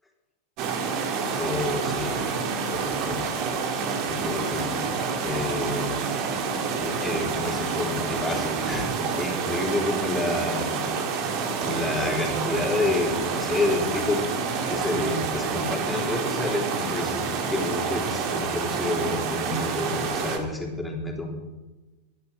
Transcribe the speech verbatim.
Eh, como se pasa, es increíble como la, la cantidad de, no sé, de tipos que se, que se comparten en redes sociales, que es que se han conocido, que se sienten en el metro.